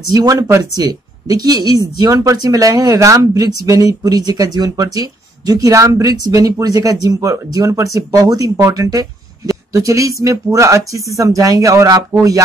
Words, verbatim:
जीवन परिचय। देखिए इस जीवन परिचय में लाए हैं राम वृक्ष बेनीपुरी जी का जीवन परिचय, जो कि राम वृक्ष बेनीपुरी जी का जीवन परिचय बहुत इंपॉर्टेंट है। तो चलिए इसमें पूरा अच्छे से समझाएंगे और आपको